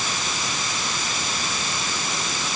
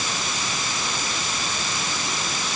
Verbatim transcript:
(no speech)